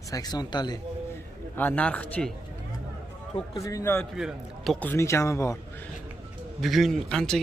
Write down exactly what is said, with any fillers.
saksontali. Ha, narxchi to'qqiz mingdan o'tib beradi. to'qqiz ming kami bor. Bugun qanchaga